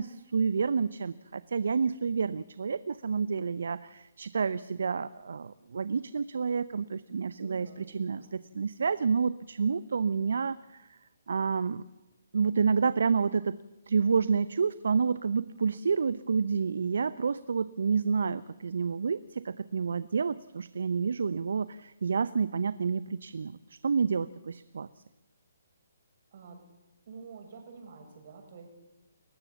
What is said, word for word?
суеверным чем-то, хотя я не суеверный человек на самом деле, я считаю себя э, логичным человеком, то есть у меня всегда есть причинно-следственные связи, но вот почему-то у меня э, вот иногда прямо вот это тревожное чувство, оно вот как будто пульсирует в груди, и я просто вот не знаю, как из него выйти, как от него отделаться, потому что я не вижу у него ясной и понятной мне причины. Вот что мне делать в такой ситуации? А, ну, я понимаю тебя, то есть